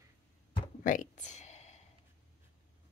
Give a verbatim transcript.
Right.